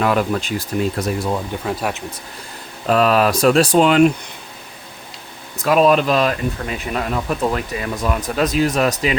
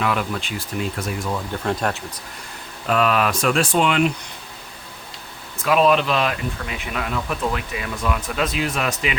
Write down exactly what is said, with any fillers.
not of much use to me because I use a lot of different attachments. Uh, so this one, it's got a lot of uh, information, and I'll put the link to Amazon. So it does use a standard